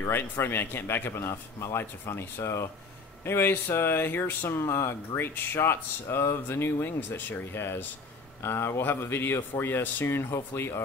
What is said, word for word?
right in front of me. I can't back up enough. My lights are funny. So anyways, uh, here's some uh, great shots of the new wings that Sherry has. Uh, we'll have a video for you soon, hopefully. Uh,